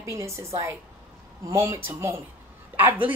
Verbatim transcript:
happiness is like moment to moment. I really